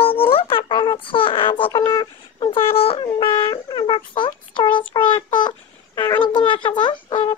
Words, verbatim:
গেলে তারপর হচ্ছে যে কোনো জারে বা বক্সে স্টোরেজ করে রাখতে অনেকদিন রাখা যায়।